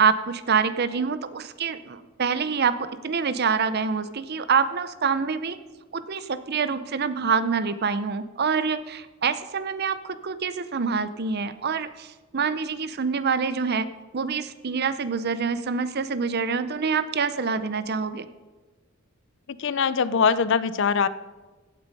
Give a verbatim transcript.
आप कुछ कार्य कर रही हों, तो उसके पहले ही आपको इतने विचार आ गए हों उसके कि आप ना उस काम में भी उतनी सक्रिय रूप से ना भाग ना ले पाई हों। और ऐसे समय में आप खुद को कैसे सँभालती हैं? और मान लीजिए कि सुनने वाले जो हैं, वो भी इस पीड़ा से गुज़र रहे हो, इस समस्या से गुज़र रहे हो, तो उन्हें आप क्या सलाह देना चाहोगे? देखिए ना, जब बहुत ज़्यादा विचार आ